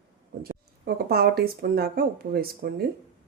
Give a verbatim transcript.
కొంచెం ఒక పావు టీ స్పూన్ దాకా ఉప్పు వేసుకోండి.